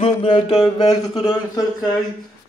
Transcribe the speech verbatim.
Momento ao invés de coroa de Sakai.